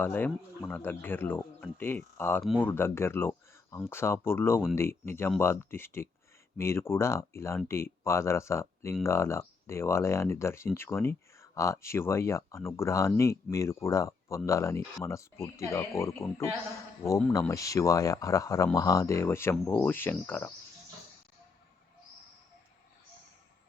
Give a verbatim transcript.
ఆలయం మన దగ్గరలో అంటే ఆర్మూర్ దగ్గరలో అంక్సాపూర్లో ఉంది, నిజామాబాద్ డిస్టిక్. మీరు కూడా ఇలాంటి పాదరస లింగాల దేవాలయాన్ని దర్శించుకొని ఆ శివయ్య అనుగ్రహాన్ని మీరు కూడా పొందాలని మనస్ఫూర్తిగా కోరుకుంటూ ఓం నమ శివాయ. హర హర మహాదేవ శంభో శంకర.